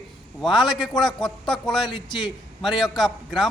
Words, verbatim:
వాళ్ళకి కూడా కొత్త కుళాయిలు ఇచ్చి మరి యొక్క గ్రామ